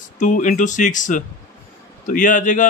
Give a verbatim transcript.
two into six, तो ये आ जाएगा